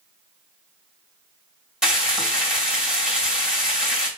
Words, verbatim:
(no speech)